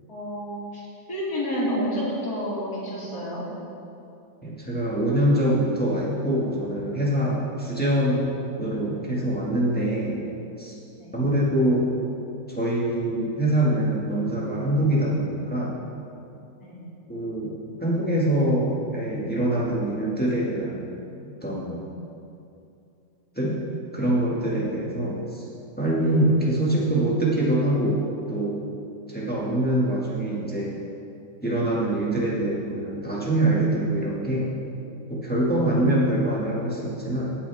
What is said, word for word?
어 필리핀은 언제부터 계셨어요? 제가 오 년 전부터 와 있고, 저는 회사 주재원으로 계속 왔는데, 네. 아무래도 저희 회사는 본사가 한국이다 보니까, 네. 그 한국에서 일어나는 일들에 대한 어떤 들? 그런 것들에 대해서 빨리 이렇게 소식도 못 듣기도 하고, 또 제가 없는 와중에 이제 일어나는 일들에 대해서는 나중에 알게 되고, 이런 게 뭐 별거 아니면 별거 아니라고 할 수 있지만